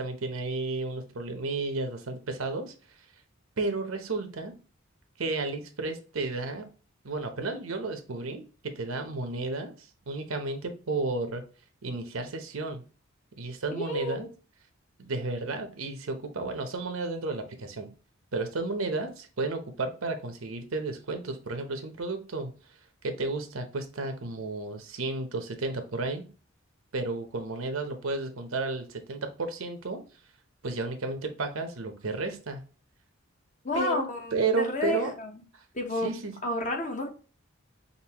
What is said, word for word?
también tiene ahí unos problemillas bastante pesados, pero resulta que AliExpress te da, bueno, apenas yo lo descubrí, que te da monedas únicamente por iniciar sesión. Y estas monedas, de verdad, y se ocupa, bueno, son monedas dentro de la aplicación, pero estas monedas se pueden ocupar para conseguirte descuentos. Por ejemplo, si un producto que te gusta cuesta como ciento setenta por ahí, pero con monedas lo puedes descontar al setenta por ciento, pues ya únicamente pagas lo que resta. Wow, Pero, te pero, re pero, deja. sí, Tipo, sí, sí. ahorrar un montón.